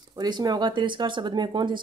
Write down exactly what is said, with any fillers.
और इसमें होगा तिरस्कार शब्द में कौन से